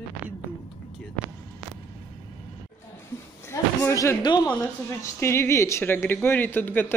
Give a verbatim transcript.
идут где-то. Мы уже дома, у нас уже четыре вечера. Григорий тут готовит.